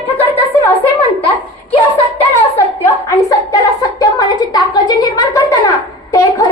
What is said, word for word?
करत असेल असे म्हणतात की असत्याला असत्य आणि सत्याला सत्य मानण्याची ताकद जे निर्माण करतं ना ते खरं